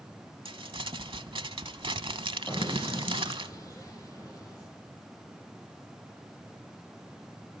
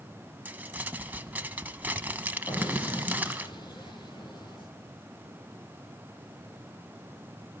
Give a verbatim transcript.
(no speech)